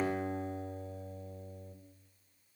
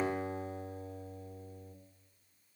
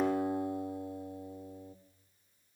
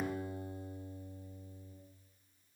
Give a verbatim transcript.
(no speech)